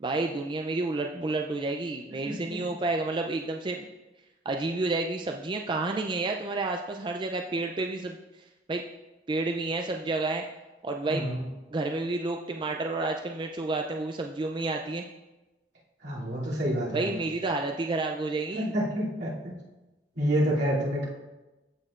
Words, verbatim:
भाई दुनिया मेरी उलट पुलट हो जाएगी, मेरे से नहीं हो पाएगा। मतलब एकदम से अजीब ही हो जाएगी। सब्जियां कहाँ नहीं है यार तुम्हारे आसपास, हर जगह पेड़ पे भी सब भाई, पेड़ भी हैं सब जगह है। और भाई हम्म। घर में भी लोग टमाटर और आजकल मिर्च उगाते हैं, वो भी सब्जियों में ही आती है। हाँ वो तो सही बात है भाई भाई। मेरी तो हालत ही खराब हो जाएगी। ये तो खैर तूने